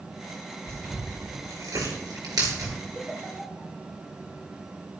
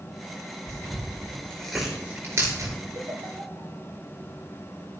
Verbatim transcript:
(no speech)